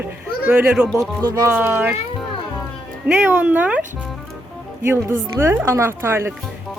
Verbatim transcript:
Böyle robotlu var. Ne onlar? Yıldızlı anahtarlık.